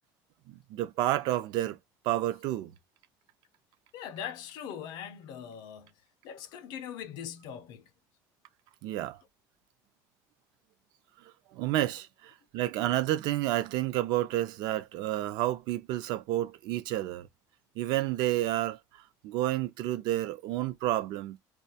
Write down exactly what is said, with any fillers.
the part of their power too. Yeah, that's true. And uh, let's continue with this topic. Yeah. Umesh, like another thing I think about is that uh, how people support each other, even they are going through their own problems.